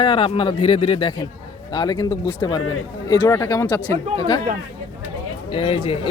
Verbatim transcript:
আর আপনারা ধীরে ধীরে দেখেন, তাহলে কিন্তু বুঝতে পারবেন। এই জোড়াটা কেমন চাচ্ছেন কাকা? এই যে